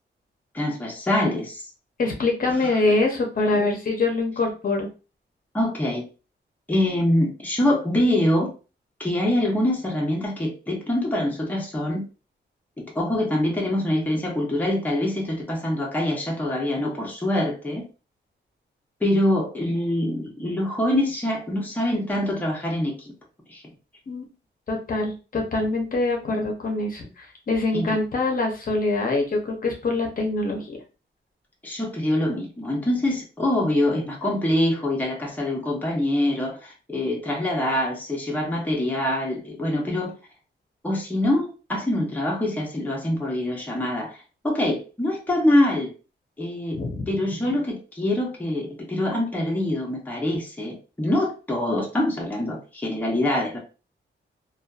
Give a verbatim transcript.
transversales. Explícame de eso para ver si yo lo incorporo. Ok. Eh, yo veo que hay algunas herramientas que de pronto para nosotras son... Ojo que también tenemos una diferencia cultural y tal vez esto esté pasando acá y allá todavía no, por suerte. Pero el, los jóvenes ya no saben tanto trabajar en equipo, por ejemplo. Total, totalmente de acuerdo con eso. Les encanta la soledad y yo creo que es por la tecnología. Yo creo lo mismo. Entonces, obvio, es más complejo ir a la casa de un compañero, eh, trasladarse, llevar material, eh, bueno, pero, o si no, hacen un trabajo y se hacen, lo hacen por videollamada. Ok, no está mal, eh, pero yo lo que quiero que, pero han perdido, me parece, no todos, estamos hablando de generalidades,